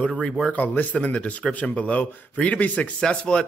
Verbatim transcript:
notary work. I'll list them in the description below. For you to be successful at